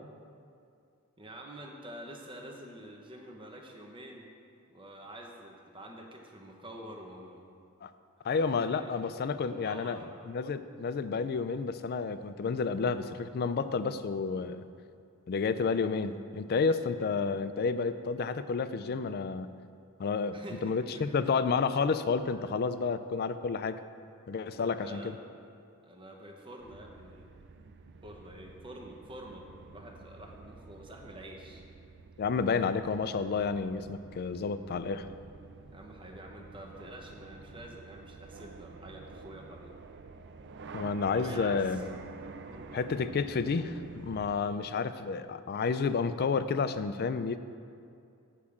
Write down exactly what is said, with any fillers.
يا عم انت لسه نازل الجيم بقالكش يومين وعايز تبقى عندك كتف مكور و... ايوه، ما لا بس انا كنت يعني انا اه نازل نازل بقالي يومين، بس انا كنت بنزل قبلها، بس الفكره ان انا مبطل بس ورجعت بقالي يومين. انت ايه يا اسطى؟ انت انت ايه بقيت تقضي حياتك كلها في الجيم؟ انا انا انت ما بقتش تقدر تقعد معانا خالص، فقلت انت خلاص بقى تكون عارف كل حاجه، فجاي اسالك عشان كده. انا انا بقيت فورمه يا ابني. فورمه ايه؟ فورم فورمه الواحد خ- راح مخه مسح من العيش. يا عم باين عليك، هو ما شاء الله يعني جسمك ظبط على الاخر. يا عم حبيبي، يا عم انت ما تقلقش، ما- مش لازم يعني، مش هتحسبني ولا حاجه، انت اخويا وحبيبي. انا عايز عايز حته الكتف دي، ما مش عارف، عايزه يبقى مكور كده عشان فاهم،